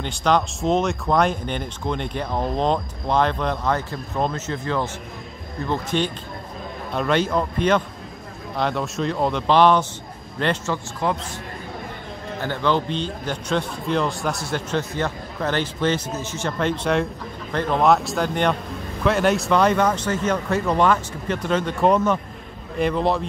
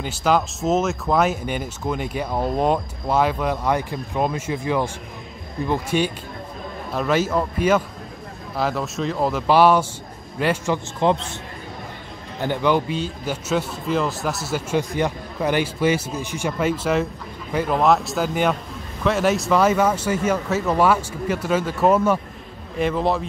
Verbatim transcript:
going to start slowly, quiet, and then it's going to get a lot livelier, I can promise you, viewers. We will take a right up here and I'll show you all the bars, restaurants, clubs, and it will be the truth, viewers. This is the truth here. Quite a nice place, you've got the shisha pipes out, quite relaxed in there. Quite a nice vibe actually here, quite relaxed compared to around the corner. Uh, with a lot of